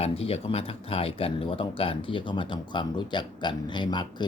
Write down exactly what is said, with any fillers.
การที่จะเข้ามาทักทายกันหรือว่าต้องการที่จะเข้ามาทำความรู้จักกันให้มากขึ้น